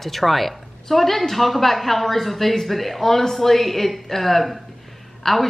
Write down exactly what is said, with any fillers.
to try it. So I didn't talk about calories with these, but it, honestly, it uh, I was